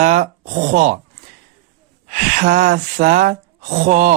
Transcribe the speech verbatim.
خو حث خو